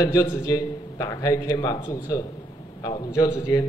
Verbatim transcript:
你就直接打开 Canva 注册，好，你就直接